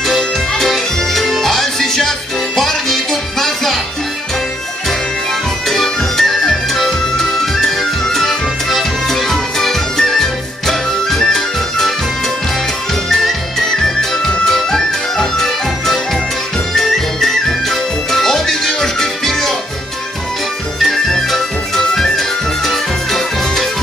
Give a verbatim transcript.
А сейчас парни идут назад. Обе девушки